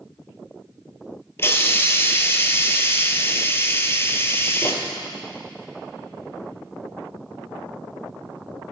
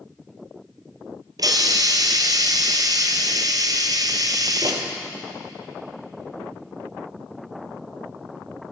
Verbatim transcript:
(no speech)